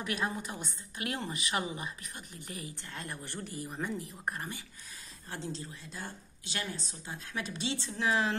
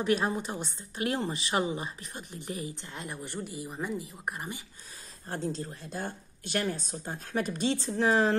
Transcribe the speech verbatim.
ربيعة متوسط. اليوم ان شاء الله بفضل الله تعالى وجوده ومنه وكرمه غادي نديرو هذا جامع السلطان احمد. بديت